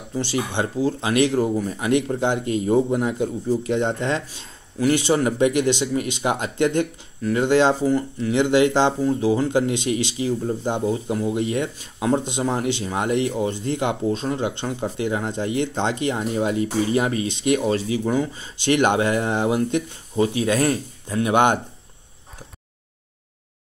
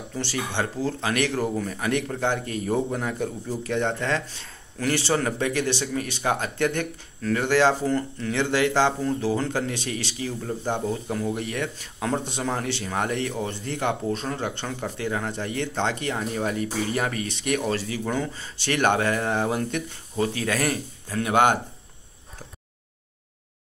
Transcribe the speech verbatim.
तत्वों से भरपूर अनेक रोगों में अनेक प्रकार के योग बनाकर उपयोग किया जाता है। उन्नीस सौ नब्बे के दशक में इसका अत्यधिक निर्दयतापूर्ण निर्दयतापूर्ण दोहन करने से इसकी उपलब्धता बहुत कम हो गई है। अमृत समान इस हिमालयी औषधि का पोषण रक्षण करते रहना चाहिए ताकि आने वाली पीढ़ियां भी इसके औषधि गुणों से लाभान्वित होती रहें। धन्यवाद।